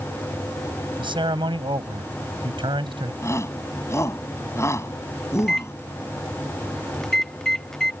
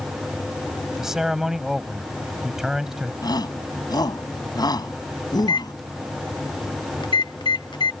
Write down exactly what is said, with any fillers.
The ceremony over. He turned to